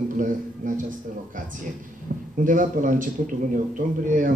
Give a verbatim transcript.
întâmplă în această locație. Undeva pe la începutul lunii octombrie am